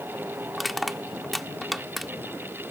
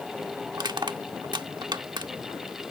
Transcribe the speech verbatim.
(no speech)